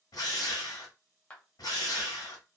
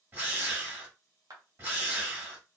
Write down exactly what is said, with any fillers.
(no speech)